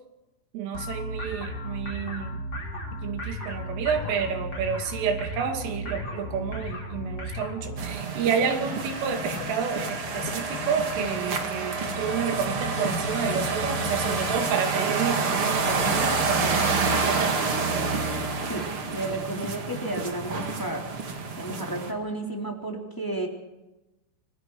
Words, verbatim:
No soy muy, muy tiquismiquis con la comida, pero, pero sí, el pescado sí lo, lo como y, y me gusta mucho. ¿Y hay algún tipo de pescado específico que, que tú me recomiendas por encima de los otros? O sea, sobre todo para pedir una comida. Me recomiendo que te abra mojar. La mojarra está buenísima porque